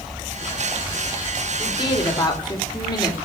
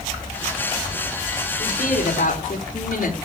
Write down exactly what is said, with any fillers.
Repeat it about fifteen minutes.